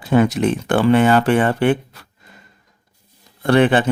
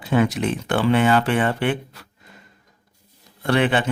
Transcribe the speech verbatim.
खींच ली तो हमने यहाँ पे यहाँ पे एक रेखा